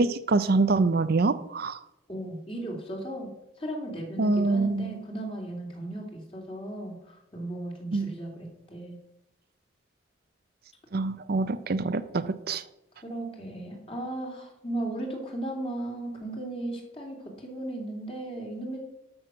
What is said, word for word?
얘기까지 한단 말이야? 어, 일이 없어서 사람을 내보내기도 음, 하는데 그나마 얘는 경력이 있어서 연봉을 좀 음, 줄이자 그랬대. 아, 어렵긴 어렵다, 그치? 그러게. 아, 정말 우리도 그나마 근근히 식당이 버티고는 있는데 이놈의